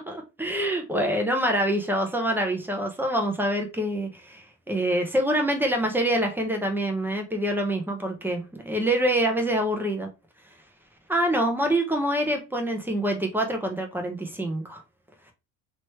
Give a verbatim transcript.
Bueno, maravilloso, maravilloso. Vamos a ver que eh, seguramente la mayoría de la gente también eh, pidió lo mismo, porque el héroe a veces es aburrido. Ah, no, morir como héroe ponen cincuenta y cuatro contra el cuarenta y cinco.